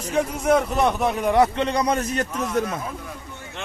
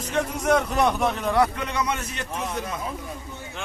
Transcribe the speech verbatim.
Hoş geldiniz her kula kudakiler. At böyle kamanızı yettinizdir mi?